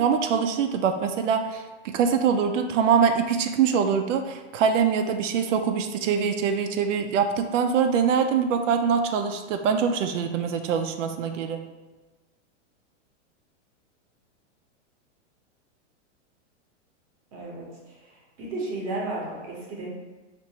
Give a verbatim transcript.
Ama çalışırdı bak, mesela bir kaset olurdu, tamamen ipi çıkmış olurdu. Kalem ya da bir şey sokup işte çevir çevir çevir yaptıktan sonra denerdim, bir bakardım çalıştı. Ben çok şaşırdım mesela çalışmasına geri. Evet. Bir de şeyler var bak eskiden.